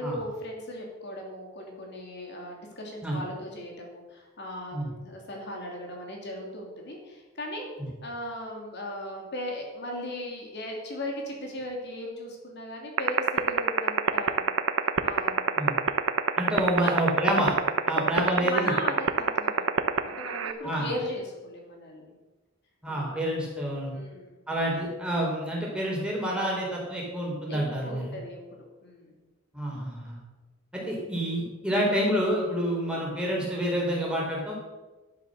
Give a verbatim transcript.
వాళ్ళు ఆ! ఫ్రెండ్స్‌తో చెప్పుకోవడము, కొన్ని కొన్ని ఆహ్, డిస్కషన్స్ ఆహా! వాళ్ళతో చేయటము, ఆహ్, హ్మ్. సలహాలడగడం అనేది జరుగుతూ ఉంటది. కానీ హ్మ్. ఆహ్, ఆహ్, పే మళ్ళీ ఏ చివరికి చిట్ట చివరికి ఏం చూసుకున్నా గాని పేరెంట్స్‌తోటి ఉన్నంత ఆహ్, హ్మ్. అంటే ఓ మ ఓ ప్రేమ. ఆ ప్రేమనేది మన అనేంతంత అంటే మనం ఎప్పుడు ఆ! కేర్ చేసుకోలేం మనల్ని. ఆ! ఆహ్, పేరెంట్స్‌తో హ్మ్. అలాంటిది ఆహ్, హ్మ్. అంటే పేరెంట్స్ దగ్గర మన అనే తత్వం ఎక్కువుంటుందంటారు ఎప్పుడు మీరు. ఉండదు ఎప్పుడు. హ్మ్. ఆహాహా! అయితే ఈ ఇలాంటి టైంలో ఇప్పుడు మనం పేరెంట్స్‌తో వేరే విధంగా మాట్లాడతాం.